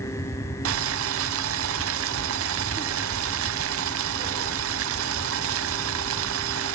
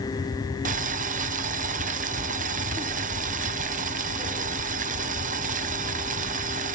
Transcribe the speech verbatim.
(no speech)